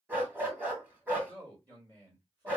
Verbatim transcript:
Go, young man,